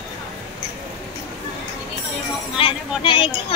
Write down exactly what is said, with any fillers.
Này, này